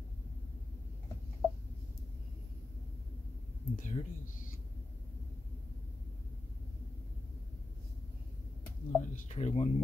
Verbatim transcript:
There it is. All right, let's try one more.